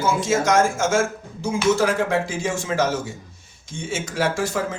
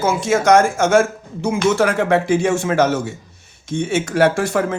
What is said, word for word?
कॉन्की आकार, अगर तुम दो तरह का बैक्टीरिया उसमें डालोगे कि एक लैक्टोज फर्मेंट